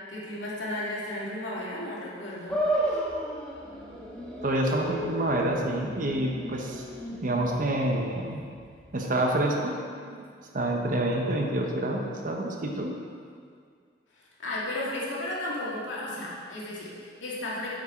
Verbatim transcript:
तिथली मस्त नाली असताना मी भाऊ आहे ना water cooler. Todavía son por primavera, sí, y pues digamos que está fresco, está entre veinte y veintidós grados, está fresquito. Ay, pero fresco, pero tampoco, pa- o sea, es decir, está fresco.